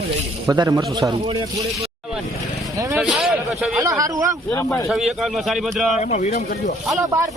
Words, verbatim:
વધારે મરશું સારું. હાલો હારું હો. છવ્વીસ એકાવન માં સારી ભદ્ર એમાં વિરામ કરજો. હાલો બાર